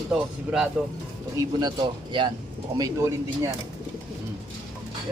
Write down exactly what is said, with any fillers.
Ito, sigurado, itong ibon na to, yan. Mukhang may tulin din yan.